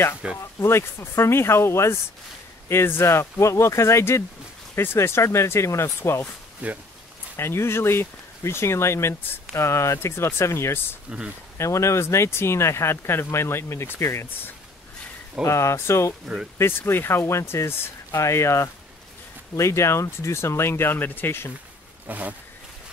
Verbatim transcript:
Yeah. Okay. Well, like for me, how it was is uh, well, well, because I did basically I started meditating when I was twelve. Yeah. And usually, reaching enlightenment uh, takes about seven years. Mm-hmm. And when I was nineteen, I had kind of my enlightenment experience. Oh. Uh, so right. basically, how it went is I uh, lay down to do some laying down meditation. Uh huh.